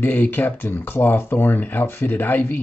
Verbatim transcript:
Day Captain Clawthorne outfitted Ivy